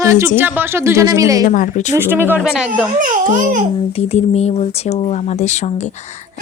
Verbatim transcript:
চুপচাপ বসো দুজনে মিলে মারপিট দুষ্টুমি করবে না একদম। তো দিদির মেয়ে বলছে ও আমাদের সঙ্গে